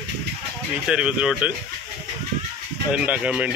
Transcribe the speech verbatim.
ഈ ചരിവത്തിലോട്ട് അതുണ്ടാക്കാൻ വേണ്ടി